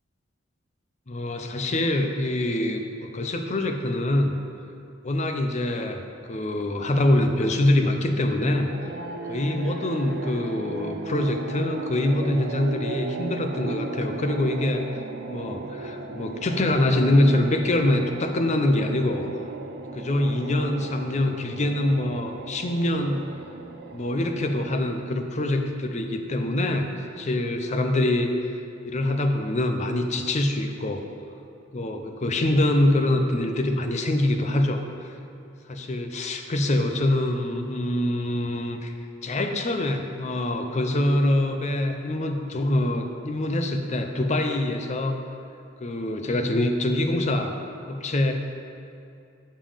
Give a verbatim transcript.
어, 사실 이 뭐 건설 프로젝트는 워낙 이제 그 하다 보면 변수들이 많기 때문에 거의 모든 그 프로젝트, 거의 모든 현장들이 힘들었던 것 같아요. 그리고 이게 뭐, 뭐 주택 하나 짓는 것처럼 몇 개월 만에 뚝딱 끝나는 게 아니고, 그죠? 이 년, 삼 년, 길게는 뭐 십 년, 뭐 이렇게도 하는 그런 프로젝트들이기 때문에 사실 사람들이 일을 하다 보면은 많이 지칠 수 있고, 또 그 힘든 그런 어떤 일들이 많이 생기기도 하죠. 사실 글쎄요, 저는 음, 제일 처음에 어, 건설업에 입문 조- 어, 입문했을 때 두바이에서 그 제가 전기, 전기공사 업체